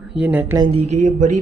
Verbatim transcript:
ये नेकलाइन दी गई है, बड़ी